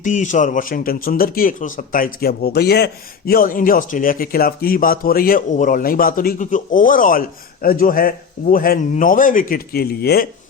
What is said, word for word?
तीस और वाशिंगटन सुंदर की एक सौ सत्ताईस की अब हो गई है। ये इंडिया ऑस्ट्रेलिया के खिलाफ की ही बात हो रही है, ओवरऑल नहीं बात हो रही, क्योंकि ओवरऑल जो है वो है नौवे विकेट के लिए